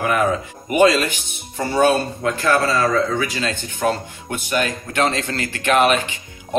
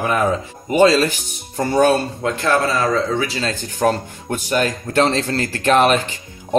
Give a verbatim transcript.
Carbonara. Loyalists from Rome, where carbonara originated from, would say we don't even need the garlic.